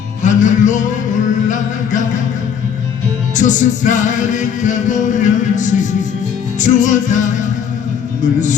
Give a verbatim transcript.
하늘로 올라가 저승살이 돼버렸지 주워 담을